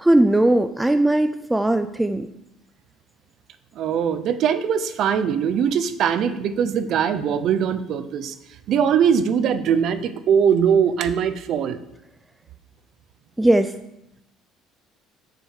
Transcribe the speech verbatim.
Oh no, I might fall thing. Oh, the tent was fine, you know. You just panicked because the guy wobbled on purpose. They always do that dramatic, oh no, I might fall. Yes,